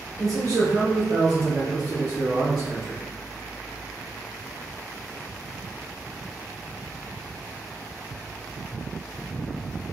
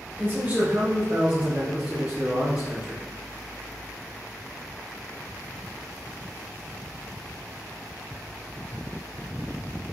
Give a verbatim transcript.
And so, sir, how many thousands of medical students there are in this country?